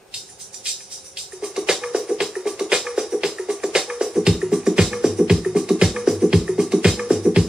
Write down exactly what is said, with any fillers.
(no speech)